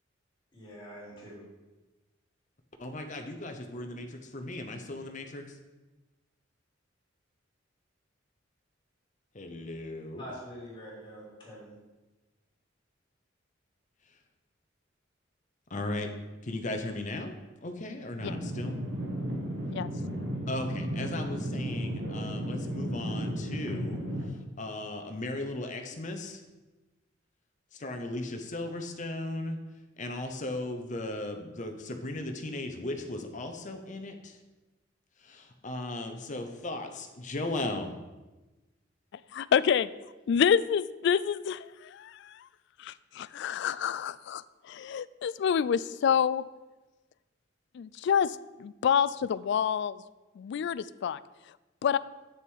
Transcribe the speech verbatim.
Yeah, I am too. Oh my god, you guys just were in the Matrix for me. Am I still in the Matrix? Hello. Absolutely right now, Kevin. All right. Can you guys hear me now? Okay, or not still? Yes. Okay, as I was saying, uh, let's move on to uh, A Merry Little Xmas, starring Alicia Silverstone, and also the the Sabrina the Teenage Witch was also in it. Uh, so thoughts, Joelle. Okay, this is this is this movie was so just balls to the walls, weird as fuck. But